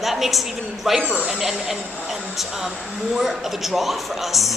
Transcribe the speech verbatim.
That makes it even riper and, and, and, and um, more of a draw for us.